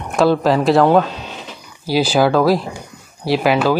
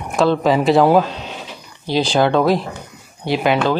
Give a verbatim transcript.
कल पहन के जाऊंगा। ये शर्ट हो गई, ये पैंट हो गई।